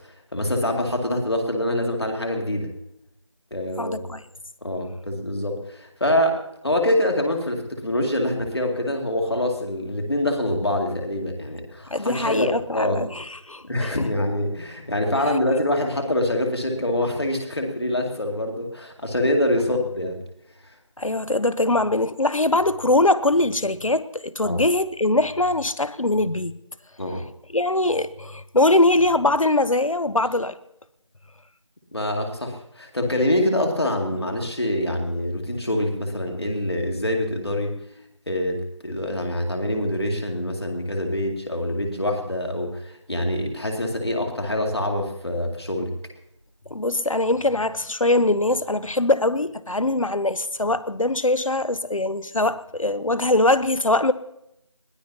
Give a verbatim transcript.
مثلا ساعات باتحط تحت ضغط إن أنا لازم أتعلم حاجة جديدة. آه ده آآ كويس. آه بس بالضبط. فهو كده، كده كمان في التكنولوجيا اللي إحنا فيها وكده، هو خلاص ال الاتنين دخلوا في بعض تقريبًا يعني دي حرفيًا حقيقة فعلًا. آه. يعني يعني فعلًا دلوقتي الواحد حتى لو شغال في شركة وهو محتاج يشتغل freelancer برضه عشان يقدر يصُد يعني. أيوه هتقدر تجمع بين ات لأ هي بعد كورونا كل الشركات آه. اتوجهت إن إحنا نشتغل من البيت. آه. يعني نقول إن هي ليها بعض المزايا وبعض العيوب. ما صح. طب كلميني كده أكتر عن معلش يعني روتين شغلِك مثلًا إيه ال إزاي بتقدري آآ تقدري يعني تعملي moderation مثلًا لكذا page أو لpage واحدة أو يعني تحسّي مثلًا إيه أكتر حاجة صعبة في في شغلِك؟ بُص أنا يمكن عكس شوية من الناس، أنا باحب أوي أتعامل مع الناس، سواء قدّام شاشة س يعني سواء وجهًا لوجه سواء م